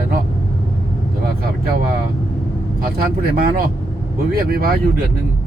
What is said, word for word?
เนาะแต่ว่าข้าพเจ้าว่าขาดท่านผู้ใดมาเนาะบ่เวียกวิวาอยู่เดือนนึง